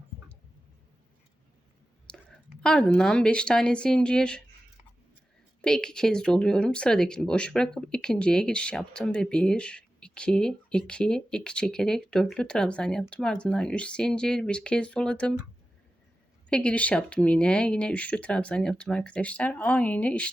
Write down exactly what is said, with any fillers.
Ardından beş tane zincir ve iki kez doluyorum. Sıradakini boş bırakıp ikinciye giriş yaptım ve bir, iki, iki, iki çekerek dörtlü trabzan yaptım. Ardından üç zincir, bir kez doladım ve giriş yaptım yine. Yine üçlü trabzan yaptım arkadaşlar. Aynı işlem